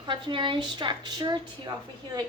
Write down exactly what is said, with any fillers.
quaternary structure to offer you like